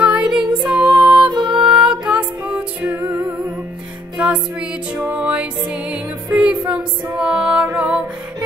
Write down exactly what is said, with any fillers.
Tidings of a gospel true, thus rejoicing, free from sorrow.